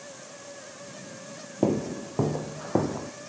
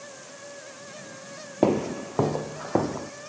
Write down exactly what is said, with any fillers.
(no speech)